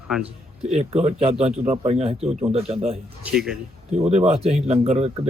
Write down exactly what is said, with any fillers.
ਹਾਂਜੀ ਤੇ ਇੱਕ ਚਾਦਰਾਂ ਚੁਦਰਾਂ ਪਾਈਆਂ ਸੀ ਤੇ ਉਹ ਚੋਂਦਾ ਚਾਹੁੰਦਾ ਸੀ। ਠੀਕ ਹੈ ਜੀ। ਤੇ ਉਹਦੇ ਵਾਸਤੇ ਅਸੀਂ ਲੰਗਰ ਇੱਕ